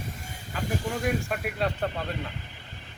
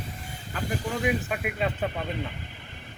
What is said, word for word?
আপনি কোনোদিন সঠিক রাস্তা পাবেন না।